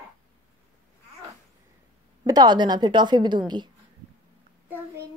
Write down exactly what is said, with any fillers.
बता देना फिर, टॉफी भी दूंगी।